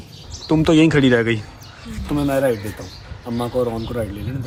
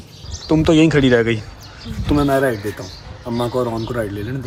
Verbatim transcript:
तुम तो यहीं खड़ी रह गई, तुम्हें मैं राइड देता हूँ, अम्मा को और रोहन को राइड ले लेने।